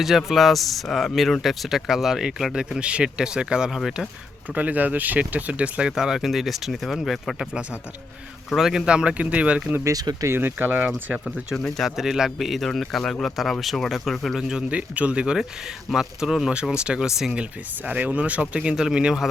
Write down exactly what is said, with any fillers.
যা plus maroon types এটা colour, এই কালারটা দেখতে শেড টাইপসের কালার হবে এটা। টোটালি যাদের শেড টাইপসের ড্রেস লাগে তারা কিন্তু এই ড্রেসটা নিতে পারেন, ব্যাকপার্টটা প্লাস হাতার। টোটালি কিন্তু আমরা কিন্তু এবার কিন্তু বেশ কয়েকটা ইউনিক কালার আনছি আপনাদের জন্য, যাদেরই লাগবে এই ধরনের কালারগুলো তারা অবশ্যই অর্ডার করে ফেলুন জলদি জলদি করে, মাত্র নশো পঞ্চাশ টাকা করে সিঙ্গেল পিস। আর এই অন্যান্য সব থেকে কিন্তু মিনিমাম